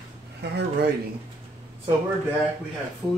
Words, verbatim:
Alrighty, so we're back. We have food